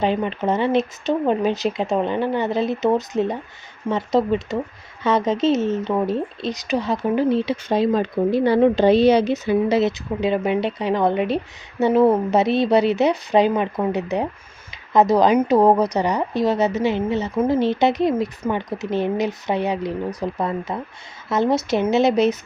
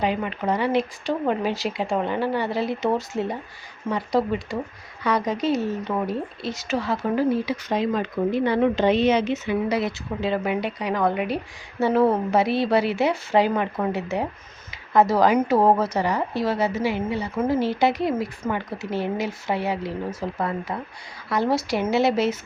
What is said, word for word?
Fry ಮಾಡ್ಕೊಳ್ಳೋಣ. Next ಒಣಮೆಣ್ಸಿನ್ಕಾಯಿ ತೊಗೊಳ್ಳೋಣ. ನಾನು ಅದರಲ್ಲಿ ತೋರಿಸ್ಲಿಲ್ಲ, ಮರ್ತೋಗ್ಬಿಡ್ತು. ಹಾಗಾಗಿ ಇಲ್ಲಿ ನೋಡಿ ಇಷ್ಟು ಹಾಕ್ಕೊಂಡು ನೀಟಾಗಿ ಫ್ರೈ ಮಾಡ್ಕೊಂಡು ನಾನು ಡ್ರೈ ಆಗಿ ಸಣ್ಣದಾಗಿ ಹೆಚ್ಕೊಂಡಿರೋ ಬೆಂಡೆಕಾಯಿನ ಆಲ್ರೆಡಿ ನಾನು ಬರೀ ಬರೀದೆ ಫ್ರೈ ಮಾಡ್ಕೊಂಡಿದ್ದೆ, ಅದು ಅಂಟು ಹೋಗೋ ಥರ. ಇವಾಗ ಅದನ್ನು ಎಣ್ಣೆಲಿ ಹಾಕ್ಕೊಂಡು ನೀಟಾಗಿ ಮಿಕ್ಸ್ ಮಾಡ್ಕೊತೀನಿ, ಎಣ್ಣೆಲಿ ಫ್ರೈ ಆಗಲಿ ಇನ್ನೊಂದು ಸ್ವಲ್ಪ ಅಂತ. ಆಲ್ಮೋಸ್ಟ್ ಎಣ್ಣೆಲೇ ಬೇಯಿಸ್